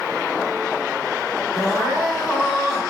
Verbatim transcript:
(no speech)